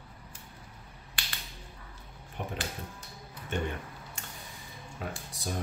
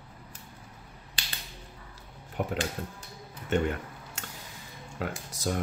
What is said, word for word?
pop it open. There we are. Right, so